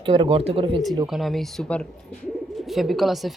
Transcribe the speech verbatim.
একেবারে গর্ত করে ফেলছিল। ওখানে আমি সুপার ফেভিকল আছে